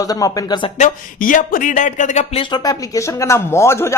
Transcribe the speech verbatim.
में ओपन कर सकते हो। ये आपको रीडायरेक्ट कर देगा प्ले स्टोर पे, एप्लीकेशन का नाम मौज हो